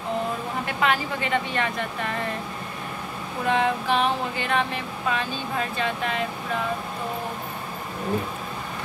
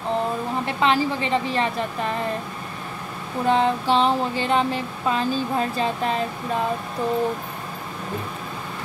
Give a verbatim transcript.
और वहाँ पे पानी वगैरह भी आ जाता है, पूरा गांव वगैरह में पानी भर जाता है पूरा। तो